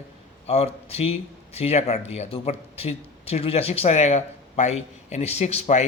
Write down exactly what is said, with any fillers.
और three three जा काट दिया तो ऊपर थ्री थ्री टू जा सिक्स आ जाएगा पाई, यानी सिक्स पाई